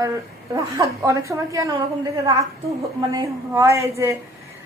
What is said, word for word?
রাগ অনেক সময় কি জানো ওরকম দেখে রাগ তো মানে হয় যে